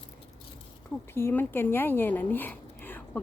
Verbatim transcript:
ทุกทีมันเก่นใหญ่ๆน่ะนี่